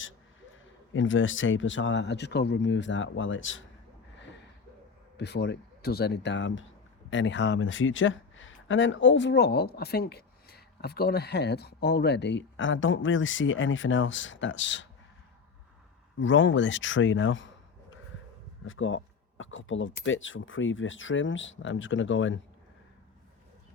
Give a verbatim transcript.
inverse taper, so I, I just got to remove that while it's before it does any damn any harm in the future. And then overall, I think I've gone ahead already, and I don't really see anything else that's wrong with this tree now. I've got a couple of bits from previous trims that I'm just going to go and